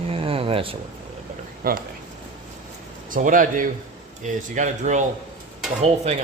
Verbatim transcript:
Yeah, that should look a little better. Okay. So what I do is you got to drill the whole thing